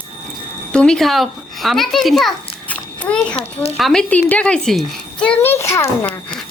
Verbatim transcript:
তুমি খাও, আমি আমি তিনটা খাইছি। তুমি খাও না।